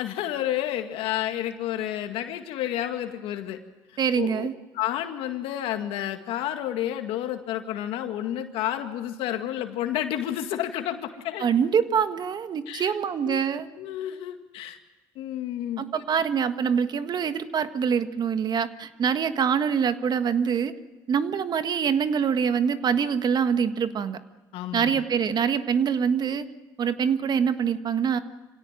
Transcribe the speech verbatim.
அதாவது ஒரு அ எனக்கு ஒரு நகைச்சுவை ஞாபகத்துக்கு வருது. சரிங்க. ஆண் வந்து அந்த காரோடைய டோர தொறக்கணும்னா, ஒண்ணு கார் புதுசா இருக்கணும், இல்ல பொண்டாட்டி புதுசா இருக்கணும்பாங்க. கண்டிப்பாங்க. நிச்சயமாங்க. ம். அப்ப பாருங்க, அப்ப நம்மளுக்கு எவ்ளோ எதிர்பார்ப்புகள் இருக்கணும் இல்லையா? நெறைய காணொளில கூட வந்து, நம்மள மாரியே எண்ணங்களுடைய வந்து பதிவுகள்லாம் வந்து இட்டிருப்பாங்க. நெறைய ஆமாங்க. பேரு. நெறைய பெண்கள் வந்து ஒரு பெண் கூட என்ன பண்ணியிருப்பாங்கன்னா